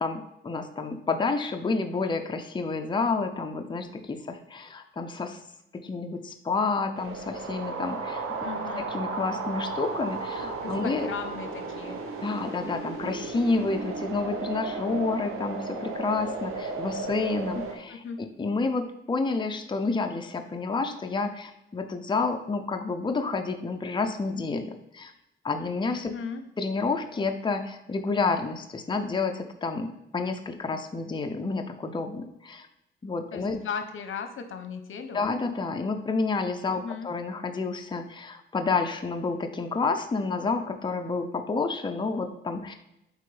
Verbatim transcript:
Там у нас там подальше были более красивые залы, там вот, знаешь, такие со, там со с каким-нибудь спа, там со всеми там Мгм. всякими классными штуками. А мы Инстаграмные такие. да, да-да, там красивые, эти новые тренажеры, там все прекрасно, с бассейном. И, Мгм. и мы вот поняли, что, ну, я для себя поняла, что я в этот зал, ну, как бы буду ходить, ну, например, раз в неделю. А для меня все Мгм. тренировки — это регулярность, то есть надо делать это там по несколько раз в неделю. Ну, мне так удобно. Вот, То и есть мы два-три раза там в неделю? да-да-да, и мы променяли зал, Мгм. который находился подальше, но был таким классным, на зал, который был поплоше, но вот там